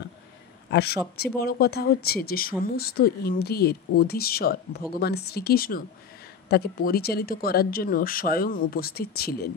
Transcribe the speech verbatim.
আর সবচেয়ে বড় কথা হচ্ছে যে সমস্ত ইন্দ্রিয়ের অধীশ্বর ভগবান শ্রীকৃষ্ণ তাকে পরিচালিত করার জন্য স্বয়ং উপস্থিত ছিলেন।